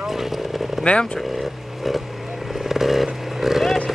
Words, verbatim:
Ne yapacak?